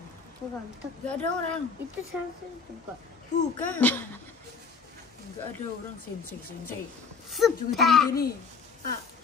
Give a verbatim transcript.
Bukan. Gak ada orang. Itu sensei bukan. Bukan. Gak ada orang sensei sensei. Ujung-ujung gini. Ah.